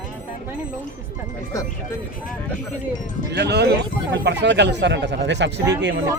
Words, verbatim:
personal కలుస్తారంట sir, అదే సబ్సిడీకి ఏమన్నా